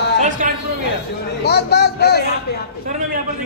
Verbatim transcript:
बस बस बस सर मैं यहाँ पर